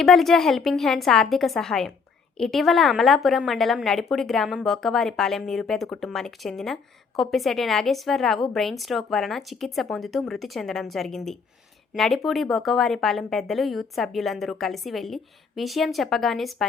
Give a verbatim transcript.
Balija helping hands ఆర్థిక సహాయం. ఇటీవల అమలాపురం మండలం నడిపూడి గ్రామం బొక్కవారిపాలెం నిరుపేద కుటుంబానికి చెందిన కొప్పిశెట్టి నాగేశ్వరరావు బ్రెయిన్ స్ట్రోక్ వలన చికిత్స పొందుతూ మృతి చెందడం జరిగింది. నడిపూడి బొక్కవారిపాలెం పెద్దలు యూత్ సభ్యులందరూ కలిసి వెళ్లి విషయం చెప్పగానే